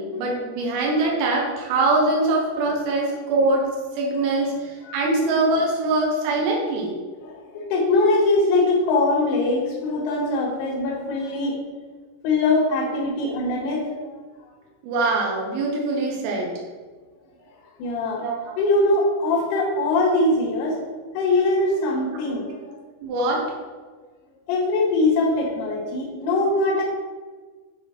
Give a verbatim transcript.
But behind the tap, thousands of process, codes, signals, and servers work silently. Technology is like a calm lake, smooth on surface but fully full of activity underneath. Wow, beautifully said. Yeah, and you know, after all these years, I realized something. What? Every piece of technology, no matter